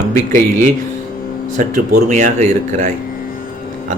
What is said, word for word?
நம்பிக்கையில் சற்று பொறுமையாக இருக்கிறாய்.